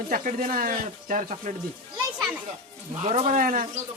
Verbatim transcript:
Chocolate दे ना, चार chocolate दे. बरोबर आहे ना.